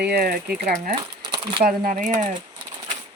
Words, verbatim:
நிறைய கேட்குறாங்க. இப்போ அது நிறைய